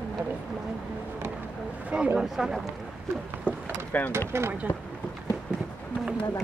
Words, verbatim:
Hey, you want to stop? I found it. Here, Marjan.